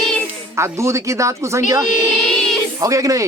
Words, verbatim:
आ दूध की दांत की संख्या हो गया कि नहीं?